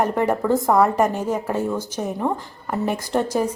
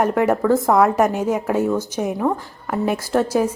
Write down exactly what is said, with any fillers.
కలిపేటప్పుడు సాల్ట్ అనేది ఎక్కడ యూస్ చేయను. అండ్ నెక్స్ట్ వచ్చేసి